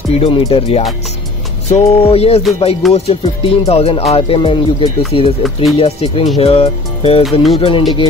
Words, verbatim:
speedometer reacts. So yes, this bike goes till fifteen thousand R P M and you get to see this Aprilia stickering here. Here's the neutral indicator.